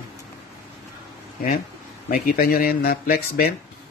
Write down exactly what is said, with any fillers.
Ayan. Makikita nyo rin na flex vent.